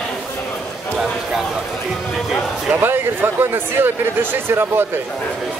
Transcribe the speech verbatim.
Давай, Игорь, спокойно силой передышите, работай.